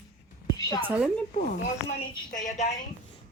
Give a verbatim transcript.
תצלם לי פה. בו זמנית שתי ידיים.